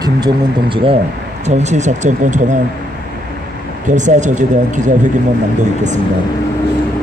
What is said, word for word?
김종문 동지가 전시작전권 전환 결사 저지에 대한 기자회견문 낭독 있겠습니다.